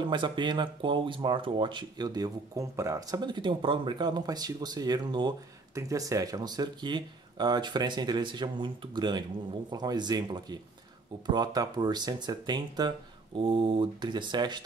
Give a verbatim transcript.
mais a pena, qual smartwatch eu devo comprar? Sabendo que tem um Pro no mercado, não faz sentido você ir no trinta e sete, a não ser que a diferença entre eles seja muito grande. Vamos colocar um exemplo aqui. O Pro está por cento e setenta, o trinta e sete